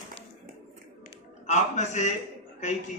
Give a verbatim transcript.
आप में से कई